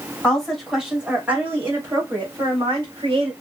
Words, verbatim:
All such questions are utterly inappropriate for a mind created